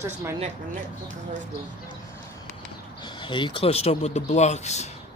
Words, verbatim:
Touch my neck, my neck, what the hell is this? Hey, you clutched up with the blocks.